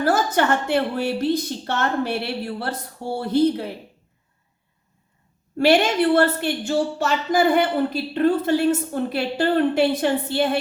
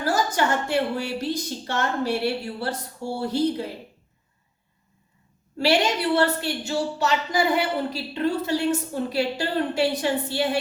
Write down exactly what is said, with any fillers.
न चाहते हुए भी शिकार मेरे व्यूअर्स हो ही गए। मेरे व्यूअर्स के जो पार्टनर है उनकी ट्रू फीलिंग्स, उनके ट्रू इंटेंशंस ये है